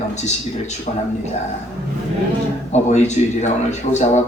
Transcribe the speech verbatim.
넘치시기를 축원합니다. 어버이 주일이라 오늘 효자와